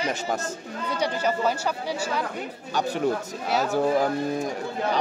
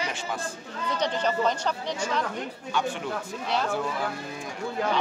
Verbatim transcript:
mehr Spaß. Sind dadurch auch Freundschaften entstanden? Absolut. Ja. Also ähm,